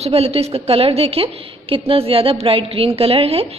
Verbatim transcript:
सबसे पहले तो इसका कलर देखें कितना ज़्यादा ब्राइट ग्रीन कलर है।